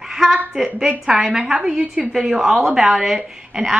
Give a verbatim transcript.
hacked it big time. I have a YouTube video all about it, and